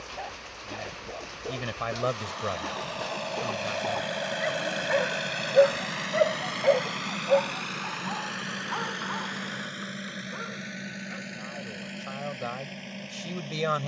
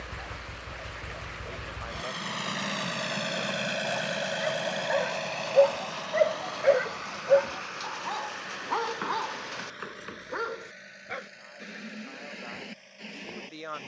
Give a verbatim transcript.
Even if I love this brother, I'm not that. Child died, she would be on